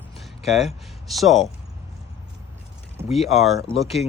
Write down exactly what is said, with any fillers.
Okay, so we are looking